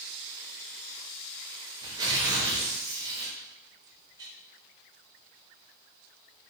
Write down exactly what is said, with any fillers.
(no speech)